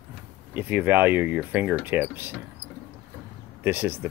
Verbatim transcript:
if you value your fingertips, this is the